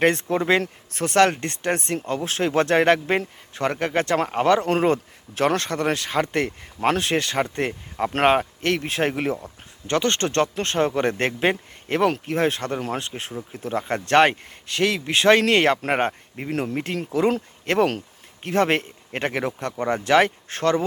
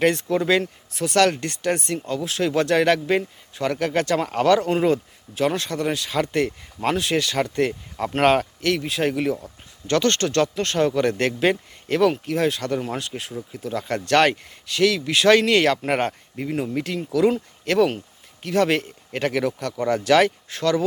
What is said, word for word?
Sanitise করবেন, social distancing অবশ্যই বজায় রাখবেন। সরকারের কাছে আমার আবার অনুরোধ, জনসাধারণের স্বার্থে, মানুষের স্বার্থে আপনারা এই বিষয়গুলি যথেষ্ট যত্ন সহকারে দেখবেন এবং কীভাবে সাধারণ মানুষকে সুরক্ষিত রাখা যায় সেই বিষয় নিয়েই আপনারা বিভিন্ন মিটিং করুন এবং কিভাবে এটাকে রক্ষা করা যায় সর্ব